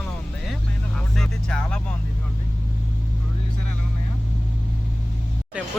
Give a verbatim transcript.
ఉంది. రోడ్ అయితే చాలా బాగుంది. ఇదిగోండి రోడ్లు చూసారా ఎలా ఉన్నాయో. టెంపుల్